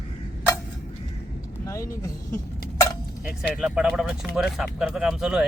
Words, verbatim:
नाही नाही एक साईडला पडापड आपल्या चिंबोऱ्यात साफ करायचं काम चालू आहे.